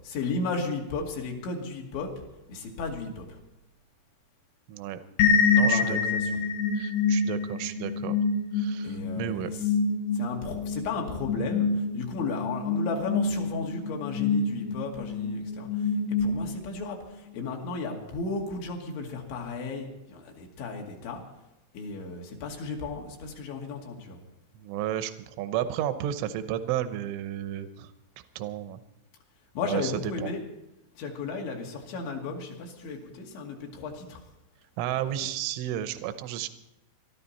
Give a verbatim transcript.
C'est l'image du hip-hop, c'est les codes du hip-hop, mais c'est pas du hip-hop. Ouais. Non, je suis d'accord. Je suis d'accord, je suis d'accord. Euh, mais ouais. C'est un pro... c'est pas un problème. Du coup, on, on nous l'a vraiment survendu comme un génie du hip-hop, un génie, et cetera. Et pour moi, c'est pas du rap. Et maintenant, il y a beaucoup de gens qui veulent faire pareil. Il y en a des tas et des tas. Et euh, c'est pas ce que j'ai pas... c'est pas ce que j'ai envie d'entendre, tu vois. Ouais, je comprends. Bah après, un peu, ça fait pas de mal, mais tout le temps. Ouais. Moi, ouais, j'avais beaucoup dépend. aimé. Tiakola, il avait sorti un album. Je sais pas si tu l'as écouté. C'est un E P de trois titres. Ah oui, si. Euh, je... Attends, je suis.